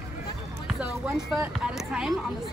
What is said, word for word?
So one foot at a time on the